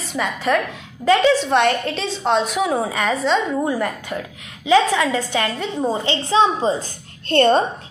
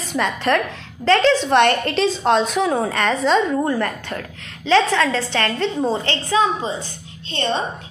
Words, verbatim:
method. That is why it is also known as a rule method. Let's understand with more examples. Here